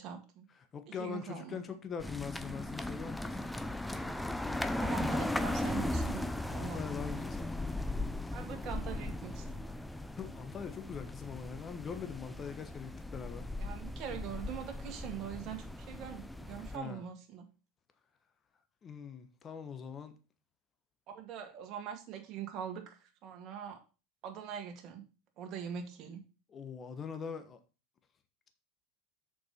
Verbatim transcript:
yaptım. Yok İki ya ben çocukken kaldım. Çok giderdim ben sana. Artık Antalya'ya gitmiştim. Antalya çok güzel kızım ama yani. Ben görmedim Antalya'ya kaç kere gittik beraber. Yani bir kere gördüm, o da kışındı, o yüzden çok bir şey görmedim. Görmüş olmadım aslında. Hmm, tamam o zaman. Orada o zaman Mersin'de iki gün kaldık. Sonra Adana'ya geçelim. Orada yemek yiyelim. Oo, Adana'da